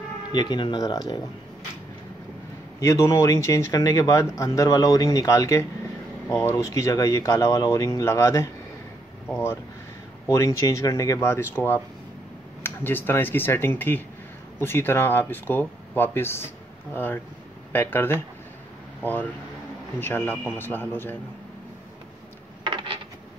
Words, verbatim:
यकीनन नज़र आ जाएगा। ये दोनों ओरिंग चेंज करने के बाद अंदर वाला ओरिंग निकाल के और उसकी जगह ये काला वाला ओरिंग लगा दें। और ओरिंग चेंज करने के बाद इसको आप जिस तरह इसकी सेटिंग थी उसी तरह आप इसको वापस पैक कर दें और इंशाल्लाह आपका मसला हल हो जाएगा।